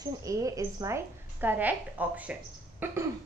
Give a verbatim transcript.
Option A is my correct option.